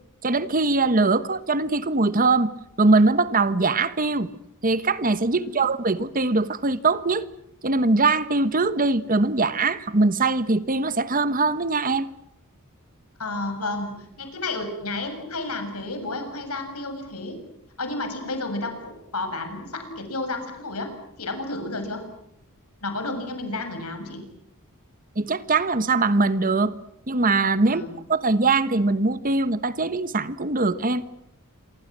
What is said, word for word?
cho đến khi lửa có cho đến khi có mùi thơm, rồi mình mới bắt đầu giã tiêu. Thì cách này sẽ giúp cho hương vị của tiêu được phát huy tốt nhất. Cho nên mình rang tiêu trước đi rồi mình giã hoặc mình xay thì tiêu nó sẽ thơm hơn đó nha em. Ờ, vâng, cái cái này ở nhà em cũng hay làm thế, bố em cũng hay rang tiêu như thế. Ờ, nhưng mà chị bây giờ người ta cũng có bán sẵn cái tiêu rang sẵn rồi á, chị đã mua thử bao giờ chưa? Nó có được như mình rang ở nhà không chị? Thì chắc chắn làm sao bằng mình được, nhưng mà nếu không có thời gian thì mình mua tiêu người ta chế biến sẵn cũng được em.